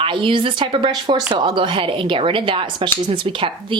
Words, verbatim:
I use this type of brush for, so I'll go ahead and get rid of that, especially since we kept the